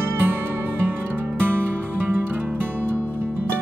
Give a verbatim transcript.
(no speech)